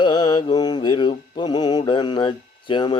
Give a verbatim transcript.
விருப்பமுடன் அச்சம